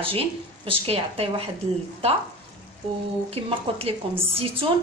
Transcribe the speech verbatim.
الطاجين باش كيعطي واحد اللذه. وكما قلت لكم الزيتون